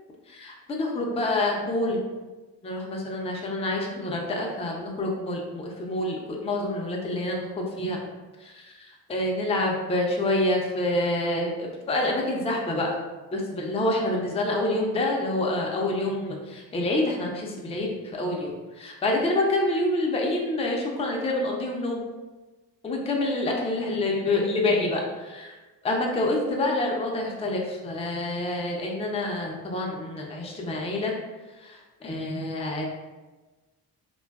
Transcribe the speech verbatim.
بنخرج بقى mall نروح مثلًا عشان أنا عايشة في الغردقة، فبنخرج مول م في mall ك معظم المولات اللي هنا بنخرج فيها. آآ نلعب شوية في بتبقى الأماكن زحمة بقى، بس ب اللي هو إحنا بالنسبة لنا أول يوم ده اللي هو أول يوم العيد، إحنا بنحس بالعيد في أول يوم. بعد كده بقى نكمّل اليوم الباقيين شكرًا على كده بنقضّيهم نوم، وبنكمّل الأكل اللي اللي ب اللي باقي بقى. أمّا اتجوّزت بقى لأ الوضع اختلف، آآ لإن أنا طبعًا عِشت مع عيلة آآ